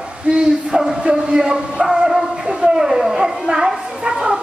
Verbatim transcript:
이 상처기야 바로 그거예요. 하지만 신사처럼